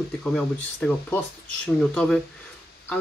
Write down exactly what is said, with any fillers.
tylko miał być z tego post trzyminutowy, ale